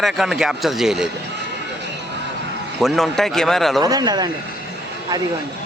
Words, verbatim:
రికార్డుని capture చేయలేదు. కొన్ని ఉంటాయి కెమెరాలో. అదిగోండి